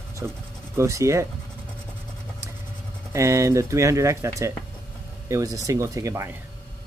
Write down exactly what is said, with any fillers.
So go see it. And the three hundred X, that's it. It was a single ticket buy.